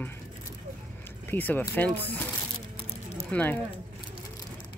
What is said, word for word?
piece of a fence. Nice.